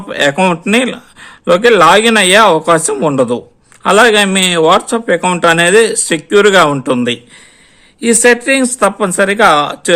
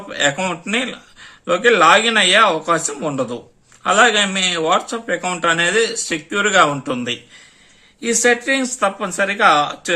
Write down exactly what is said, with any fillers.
అకౌంట్ని లోకి లాగిన్ అయ్యే అవకాశం ఉండదు. అలాగే మీ వాట్సాప్ అకౌంట్ అనేది సెక్యూర్గా ఉంటుంది. ఈ సెట్టింగ్స్ తప్పనిసరిగా